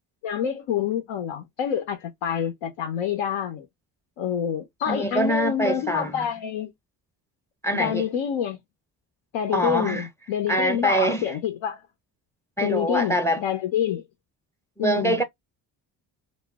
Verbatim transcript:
ยังไม่คุ้นเออเหรอเอ้ยหรืออาจจะไปแต่จำไม่ได้เอออ๋ออันนี้อีกอันนึก็น่างไปที่ซ้เราไปำอันไหนดาริดินไงดาริอ๋อดินดาริดินอันนั้นไปบอกออกเสียงผิดป่ะไม่ดาริรู้ดินอะแต่แบบดาริดินอืเมืองมใกล้